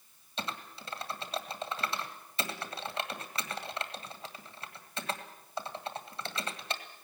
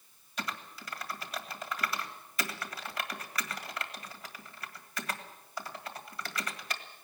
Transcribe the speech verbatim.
(no speech)